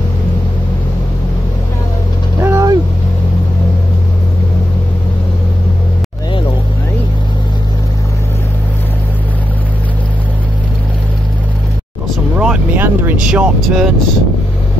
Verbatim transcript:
Hello. Hello, eh? Got some right meandering sharp turns.